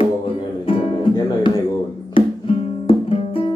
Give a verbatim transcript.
(no speech)